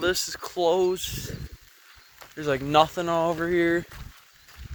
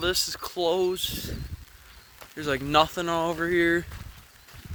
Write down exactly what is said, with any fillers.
This is closed. There's like nothing over here.